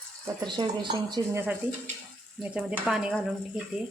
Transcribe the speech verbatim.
तर शेवग्याची शेंग शिजण्यासाठी याच्यामध्ये पाणी घालून घेते.